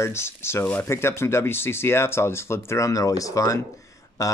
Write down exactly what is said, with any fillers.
So I picked up some W C C Fs. I'll just flip through them. They're always fun.